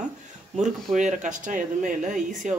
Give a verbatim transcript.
முறுக்கு புழியிற கஷ்டம் எதுவுமே இல்லை, ஈஸியாக